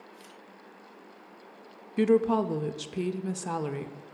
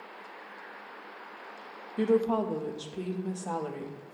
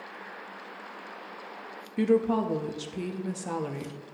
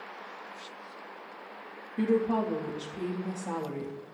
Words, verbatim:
Fyodor Pavlovich paid him his salary.